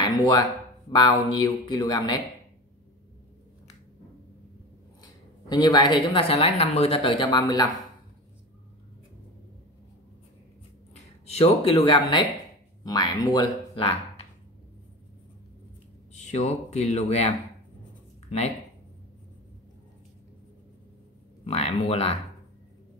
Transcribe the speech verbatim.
mua bao nhiêu kg nếp. Thì như vậy thì chúng ta sẽ lấy năm mươi ta trừ cho ba mươi lăm. Số kg nếp mẹ mua là số kg nếp mẹ mua là